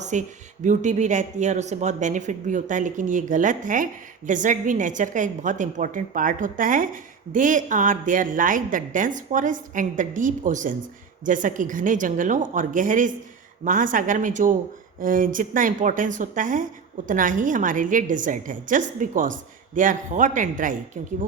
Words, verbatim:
से ब्यूटी भी रहती है और उससे बहुत बेनिफिट भी होता है, लेकिन ये गलत है। डेजर्ट भी नेचर का एक बहुत इंपॉर्टेंट पार्ट होता है। They are they are like the dense forest and the deep oceans, जैसा कि घने जंगलों और गहरे महासागर में जो जितना इम्पोर्टेंस होता है उतना ही हमारे लिए डेजर्ट है। Just because they are hot and dry, क्योंकि वो